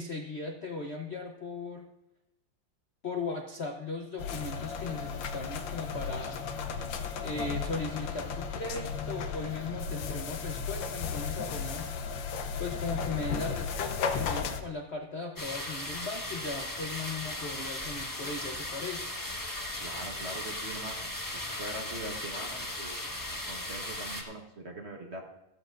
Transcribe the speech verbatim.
enseguida te voy a enviar por, por WhatsApp los documentos que necesitamos como para eh, solicitar tu crédito. Hoy mismo tendremos respuesta, entonces apenas pues como que me den la respuesta, con la carta de aprobación del banco, ya pues mañana podría tener por ella, ¿te parece? Claro, claro que sí, hermano. Muchas gracias, hermano. Concedo también con la asesoría que me brindaste.